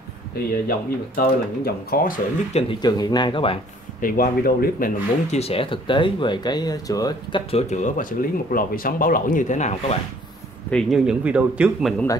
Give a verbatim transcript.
Thì dòng inverter là những dòng khó sửa nhất trên thị trường hiện nay các bạn. Thì qua video clip này mình muốn chia sẻ thực tế về cái sửa cách sửa chữa và xử lý một lò vi sóng báo lỗi như thế nào các bạn. Thì như những video trước mình cũng đã